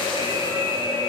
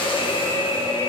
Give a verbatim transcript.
(no speech)